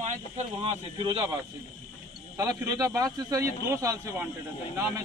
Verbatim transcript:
आए तो सर वहाँ से फिरोजाबाद से, साला फिरोजाबाद से सर ये दो साल से वांटेड है सर, नाम है